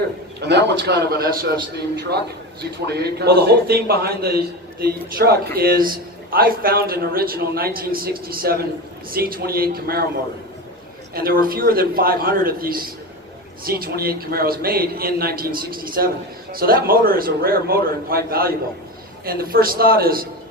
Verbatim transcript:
And that one's kind of an S S themed truck, Z twenty-eight kind well, of Well, the whole thing behind the, the truck is I found an original nineteen sixty-seven Z twenty-eight Camaro motor. And there were fewer than five hundred of these Z twenty-eight Camaros made in nineteen sixty-seven. So that motor is a rare motor and quite valuable. And the first thought is,